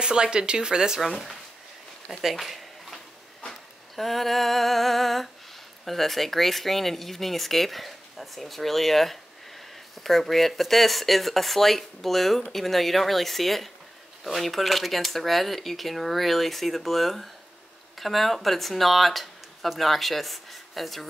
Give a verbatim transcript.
selected two for this room, I think. Ta-da! What does that say? Gray screen and evening escape. That seems really uh, appropriate. But this is a slight blue, even though you don't really see it. But when you put it up against the red, you can really see the blue come out. But it's not obnoxious, and it's